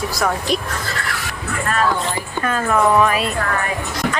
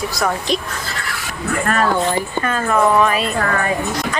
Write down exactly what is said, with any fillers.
สิบสองกิกห้าร้อยห้าร้อยใช่